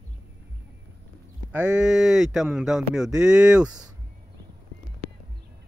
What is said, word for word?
Eita, mundão do meu Deus!